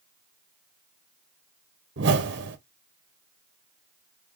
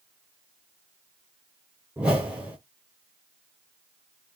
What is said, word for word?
(no speech)